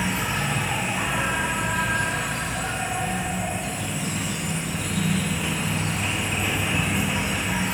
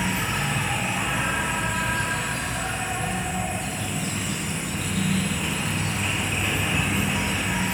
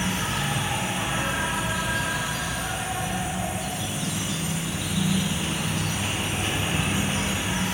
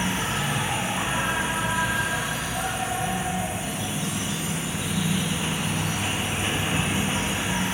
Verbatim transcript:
(no speech)